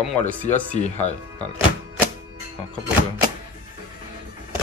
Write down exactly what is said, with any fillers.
咁我哋試一試係，好，吸到佢。